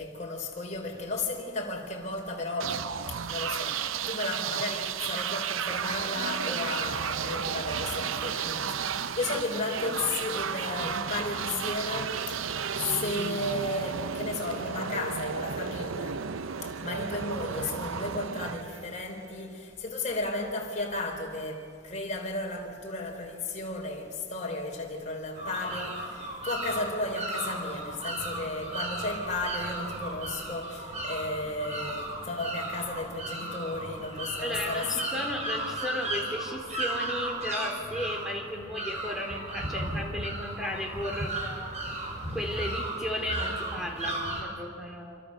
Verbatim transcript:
che conosco io, perché l'ho sentita qualche volta, però non lo so, tu me la magari sarei troppo informata. Io so che durante il bagno insieme, se, che ne so, in una casa, in una famiglia, marito e moglie sono due contrade differenti, se tu sei veramente affiatato, che crei davvero la cultura e la tradizione storica che c'è dietro il palio, tu a casa tua io a casa mia, nel senso che quando c'è il palio io non ti conosco, eh, sono a casa dei tuoi genitori, non posso allora, non ci, sono, non ci sono queste scissioni, però se marito e moglie corrono entra- cioè entrambe le contrade corrono quell'edizione non si parla.